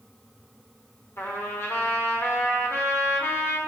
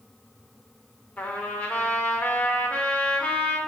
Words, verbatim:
(no speech)